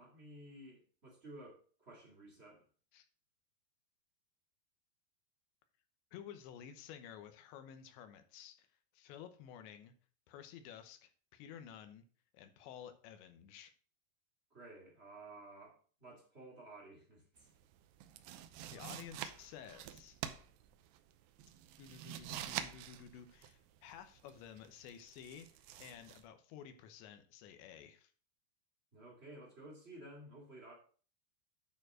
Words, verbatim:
Let me, let's do a question reset. Who was the lead singer with Herman's Hermits? Philip Morning, Percy Dusk, Peter Nunn, and Paul Evans. Great. Uh, let's poll the audience. The audience says half of them say C, and about forty percent say A. Okay, let's go with C then. Hopefully not.